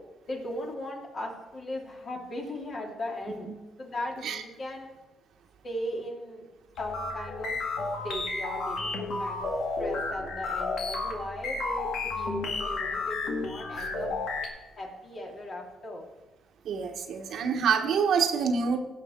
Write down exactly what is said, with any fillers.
They don't want us to live happily at the end, so that we can stay in some kind of hysteria or maybe some kind of stress at the end. That why they human, you know, they do not end up happy ever after. Yes, yes. And have you watched the new